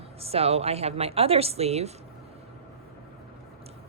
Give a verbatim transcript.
So I have my other sleeve